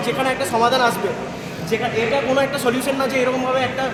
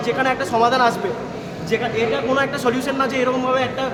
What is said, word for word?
যেখানে একটা সমাধান আসবে, যেখানে এটা কোনো একটা সলিউশন না যে এরকমভাবে একটা